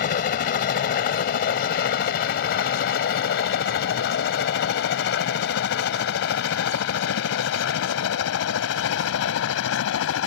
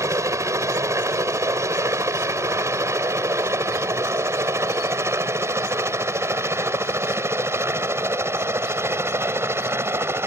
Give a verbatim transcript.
(no speech)